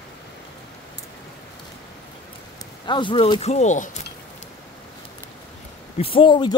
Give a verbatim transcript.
That was really cool. Before we go